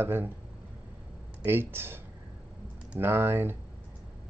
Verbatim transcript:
seven, eight, nine,